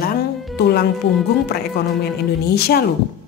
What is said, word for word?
tulang punggung perekonomian Indonesia loh.